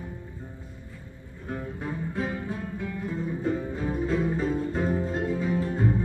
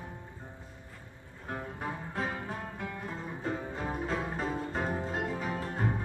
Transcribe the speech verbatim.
(no speech)